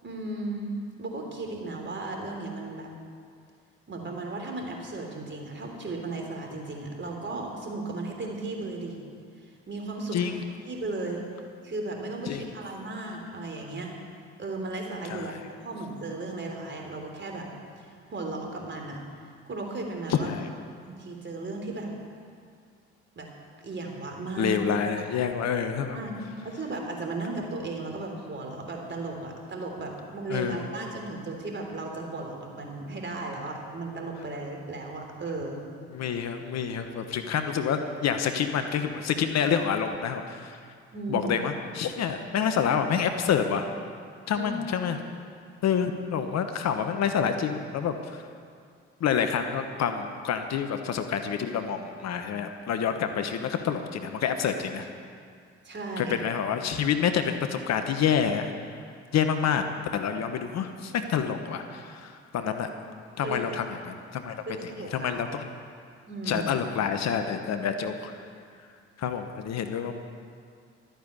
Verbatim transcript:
อืมโบก็คิดอีกนะว่าเรื่องเนี้ยมันแบบเหมือนประมาณว่าถ้ามันแอบเสิร์จริงๆอะถ้าชีวิตมันไร้สาระจริงๆอะเราก็สนุกกับมันให้เต็มที่ไปเลยดิมีความสุขให้จริงเต็มที่ไปเลยคือแบบไม่ต้องไปจริงคิดอะไรมากอะไรอย่างเงี้ยเออมันไร้สาระอยู่ใช่แล้วพอเหมือนเจอเรื่องร้ายๆอะเราก็แค่แบบหัวเราะกับมันอะคุณเราเคยเป็นแบบว่าใช่บางทีเจอเรื่องที่แบบแบบอีหยังวะมาก เลวร้ายแย่งว่าเอออ่าก็คือแบบอาจจะมานั่งกับตัวเองแล้วก็แบบหัวเราะแบบตลกอะตลกแบบมันเลวร้ายเออมากจนถึงจุดที่แบบเราจะหัวเราะกับมันให้ได้แล้วอะมันตลกไปแล้วแล้วอะเออมีครับมีครับแบบถึงขั้นรู้สึกว่าอยากสคิปมันก็คือสคิปในเรื่องของอารมณ์นะอืบอกตัวเองว่ามเชี่ยแม่งไร้สาระว่ะแม่งแอบเสิร์ฟว่ะช่างมันช่างมันเออผมว่าข่าวว่าแม่งไร้สาระจริงแล้วแบบหลายๆครั้งก็ความการที่ประสบการณ์ชีวิตที่เรามองมาใช่ไหมครับเราย้อนกลับไปชีวิตมันก็ตลกจริงนะมันก็แอบเสิร์ฟจริงนะใช่เคยเป็นไหมแบบว่าชีวิตแม้แต่เป็นประสบการณ์ที่แย่แย่มากๆแต่เราย้อนไปดูฮะแม่งตลกว่ะตอนนั้นอะทำไมเราทำอย่างนั้นทำไมเราเป็นอย่างนี้ทำไมเราต้องอืใช้ตลมกหลายใช่แต่แต่แบบโจ๊กครับผมอันนี้เห็นด้วยว่า